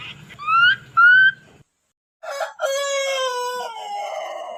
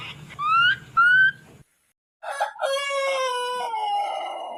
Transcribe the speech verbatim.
(no speech)